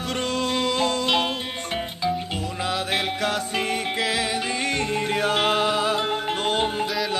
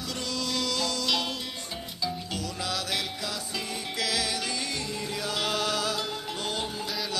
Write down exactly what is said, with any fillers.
cruz, una del cacique diría, donde la